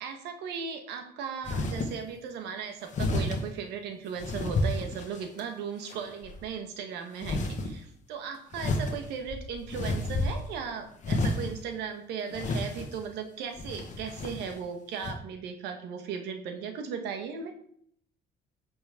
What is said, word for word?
ऐसा कोई आपका जैसे अभी तो ज़माना है सबका कोई ना कोई फ़ेवरेट इन्फ्लुएंसर होता ही है, सब लोग इतना डूम स्क्रॉलिंग इतना इंस्टाग्राम में हैं कि तो आपका ऐसा कोई फ़ेवरेट इन्फ्लुएंसर है या ऐसा कोई इंस्टाग्राम पे अगर है भी तो मतलब कैसे कैसे है वो? क्या आपने देखा कि वो फ़ेवरेट बन गया? कुछ बताइए हमें।